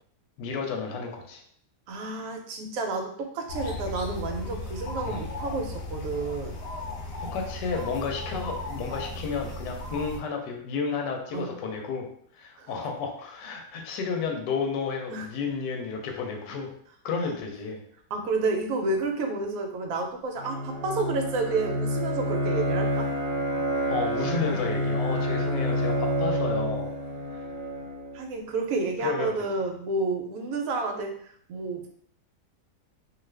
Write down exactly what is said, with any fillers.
미러전을 하는 거지. 아, 진짜 나도 똑같이 해야겠다. 나는 완전 그 생각을 못 하고 있었거든. 똑같이 해. 뭔가 시켜, 뭔가 시키면 그냥 응 하나, 미- 미응 하나 찍어서 어, 보내고, 어, 싫으면 노노 해서 니은 니은 이렇게 보내고, 그러면 되지. 아, 그래, 내가 이거 왜 그렇게 보냈어? 그러면 나도 똑같이, 아, 바빠서 그랬어요. 그냥 웃으면서 그렇게 얘기를 할까? 어, 웃으면서 얘기, 어, 죄송해요. 제가 바빠서요. 하긴, 그렇게 그러면 되지. 얘기하면은, 뭐, 웃는 사람한테, 뭐,